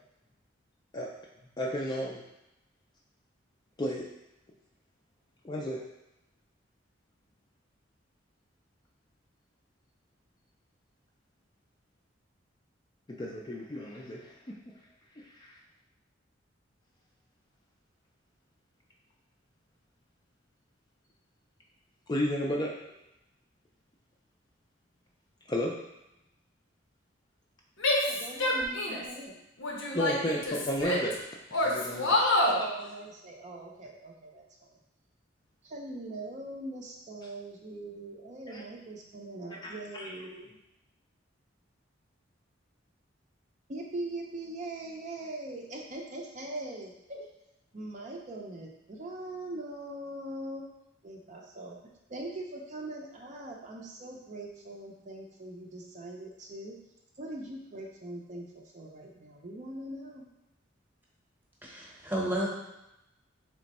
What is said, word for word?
I, I can um, play it. Wednesday. If that's okay with you on Wednesday. What do you think about that? Hello? Mister Enos, would you no, like me to spit or swallow? Oh, okay, okay, that's fine. Hello, nostalgia. I like this coming up. Yay. Yippee, yippee, yay, yay. Michael Negrano. So thank you for coming up. I'm so grateful and thankful you decided to. What are you grateful and thankful for right now? We want to know. Hello.